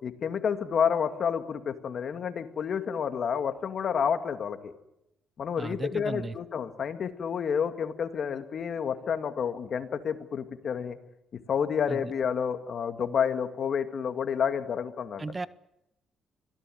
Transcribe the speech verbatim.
ఈ కెమికల్స్ ద్వారా వర్షాలు కురిపిస్తున్నారు. ఎందుకంటే ఈ పొల్యూషన్ వల్ల వర్షం గూడా రావట్లేదు వాళ్ళకి. మనం అదే రీసెంట్‌గానే కదండీ! చూసాం. సైంటిస్ట్‌లు ఏవో కెమికల్స్ కలిపి వర్షాన్ని ఒక గంట సేపు కురిపించారని. ఈ సౌదీ అదే. అరేబియాలో, ఆహ్, దుబాయ్‌లో, కువైట్‌లో గూడా ఇలాగే జరుగుతుందంట. అంటే